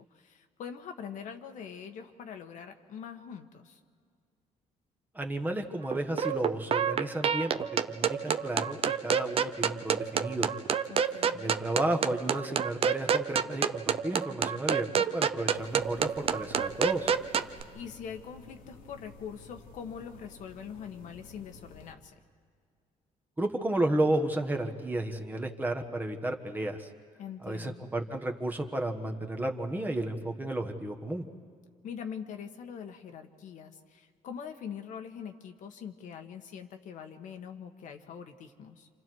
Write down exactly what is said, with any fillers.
¿Podemos aprender algo de ellos para lograr más juntos? Animales como abejas y lobos se organizan bien porque comunican claro y cada uno tiene un rol definido. Ok. En el trabajo ayuda a asignar tareas concretas y compartir información abierta para aprovechar mejor la fortaleza de todos. Y si hay conflictos por recursos, ¿cómo los resuelven los animales sin desordenarse? Grupos como los lobos usan jerarquías y señales claras para evitar peleas. A veces Entiendo. comparten recursos para mantener la armonía y el enfoque en el objetivo común. Mira, me interesa lo de las jerarquías. ¿Cómo definir roles en equipo sin que alguien sienta que vale menos o que hay favoritismos?